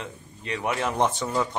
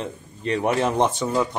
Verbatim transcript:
Yer var, yəni Laçınlar